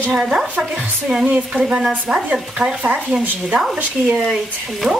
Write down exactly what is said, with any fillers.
هذا فكيخصو يعني تقريبا سبعة ديال الدقائق في عافيه مجهده باش كيتحلوا.